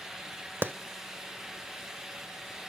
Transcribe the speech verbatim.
(no speech)